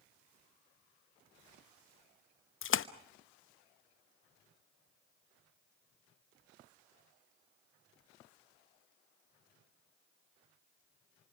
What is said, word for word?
(no speech)